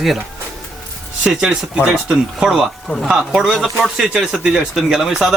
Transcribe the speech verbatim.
गेला शेहेचाळीस सत्तेचाळीस टन खोडवा हा खोडव्याचा प्लॉट शेहेचाळीस सत्तेचाळीस टन गेला म्हणजे